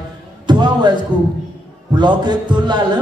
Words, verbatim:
Toi, où est-ce que bloquer tout là,